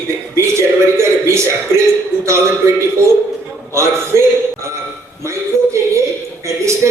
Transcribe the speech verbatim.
बीस जनवरी का बीस अप्रैल दो हज़ार चौबीस और फिर माइक्रो के लिए एडिशनल